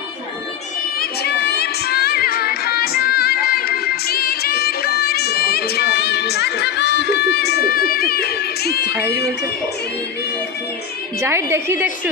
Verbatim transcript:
জাহির দেখি দেখছো